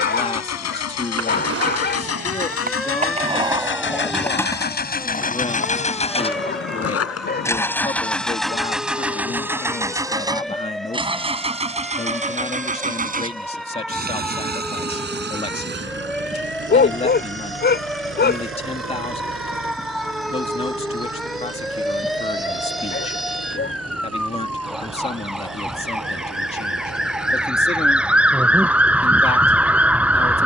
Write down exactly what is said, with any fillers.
last is too long. Such self-sacrifice for Lexington. He left me money, nearly ten thousand. Those notes to which the prosecutor referred in his speech, having learnt from someone that he had sent them to be changed. But considering, mm-hmm. in fact,